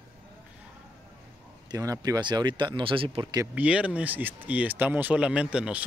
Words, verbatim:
Tiene una privacidad ahorita, no sé si porque viernes y, y estamos solamente nosotros.